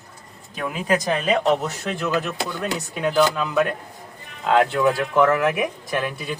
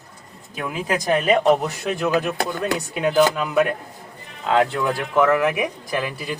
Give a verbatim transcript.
কেউ নিতে চাইলে অবশ্যই যোগাযোগ করবেন স্ক্রিনে দেওয়া নাম্বারে। আর যোগাযোগ করার আগে চ্যানেলটি যদি